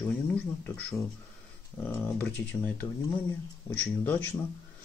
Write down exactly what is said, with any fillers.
Его не нужно, так что э, обратите на это внимание. Очень удачно.